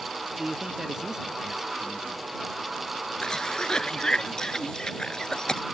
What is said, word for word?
Do you think that is useful?